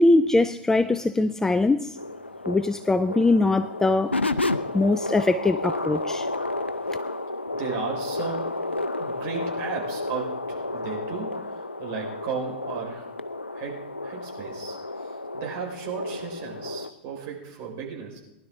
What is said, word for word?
We just try to sit in silence, which is probably not the most effective approach. There are some great apps out there too, like Calm or Head Headspace. They have short sessions, perfect for beginners.